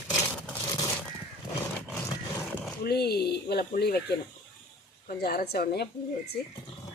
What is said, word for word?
புளி இவ்வளோ புளி வைக்கணும். கொஞ்சம் அரைச்ச உடனே புளி வச்சு